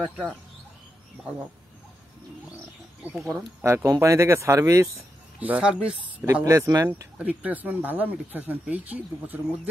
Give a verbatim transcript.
একটা ভালো উপকরণ। আর কোম্পানি থেকে সার্ভিস সার্ভিস রিপ্লেসমেন্ট রিপ্লেসমেন্ট ভালো, আমি রিপ্লেসমেন্ট পেয়েছি দু বছরের মধ্যে।